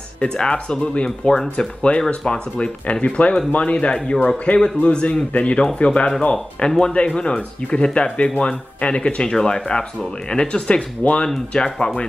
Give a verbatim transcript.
It's absolutely important to play responsibly, and if you play with money that you're okay with losing, then you don't feel bad at all. And one day, who knows, you could hit that big one and it could change your life, absolutely. And it just takes one jackpot win